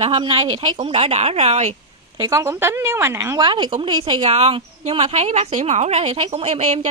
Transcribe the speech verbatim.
là hôm nay thì thấy cũng đỡ đỡ rồi. Thì con cũng tính nếu mà nặng quá thì cũng đi Sài Gòn, nhưng mà thấy bác sĩ mổ ra thì thấy cũng êm êm cho